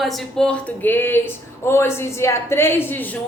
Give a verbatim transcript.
de português, hoje dia três de junho